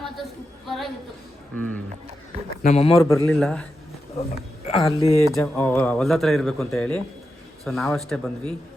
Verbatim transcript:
ಹ್ಞೂ ನಮ್ಮಮ್ಮವ್ರು ಬರಲಿಲ್ಲ, ಅಲ್ಲಿ ಜ ಹೊಲ್ದ ಹತ್ರ ಇರಬೇಕು ಅಂತ ಹೇಳಿ. ಸೊ ನಾವಷ್ಟೇ ಬಂದ್ವಿ.